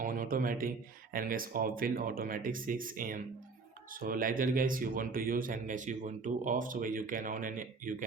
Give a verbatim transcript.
on automatic, and guys off will automatic six a m So like that guys, you want to use and guys you want to off, so you can on and you can